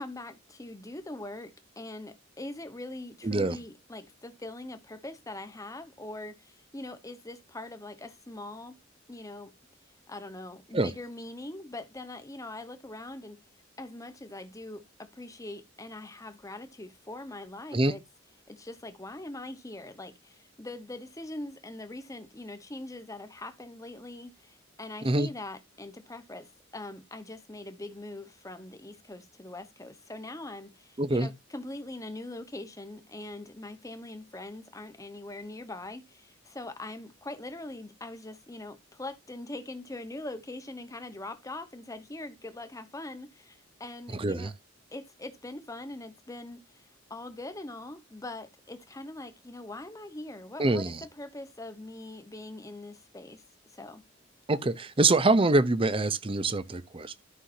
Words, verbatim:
come back to do the work, and is it really Yeah. truly like fulfilling a purpose that I have, or you know is this part of like a small, you know I don't know, Yeah. bigger meaning? But then I, you know I look around, and as much as I do appreciate and I have gratitude for my life, Hmm. it's it's just like, why am I here? Like the the decisions and the recent, you know changes that have happened lately, and I see Hmm. that. And to preface, um, I just made a big move from the East Coast to the West Coast. So now I'm, you know, Okay. completely in a new location, and my family and friends aren't anywhere nearby. So I'm quite literally, I was just, you know, plucked and taken to a new location and kind of dropped off and said, "Here, good luck, have fun." And, you know, Okay. it's it's been fun, and it's been all good and all, but it's kind of like, you know, why am I here? What what is the Mm. purpose of me being in this space? So, Okay. And so, how long have you been asking yourself that question?